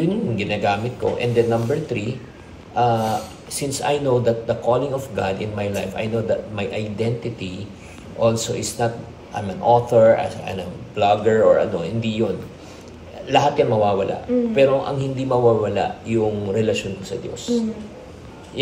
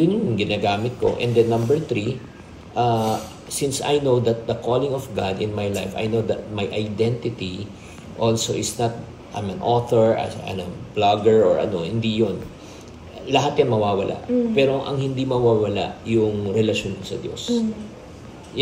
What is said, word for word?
Yun yung ginagamit ko. And then number three, uh, since I know that the calling of God in my life, I know that my identity also is not, I'm an author, as a blogger, or ano, hindi yun. Lahat yan mawawala. Mm. Pero ang hindi mawawala, yung relasyon ko sa Diyos. Mm.